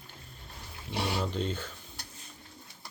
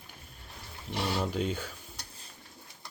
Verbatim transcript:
Ну, надо их